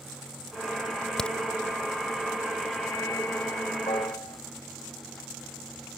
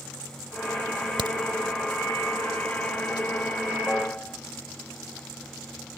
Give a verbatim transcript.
(no speech)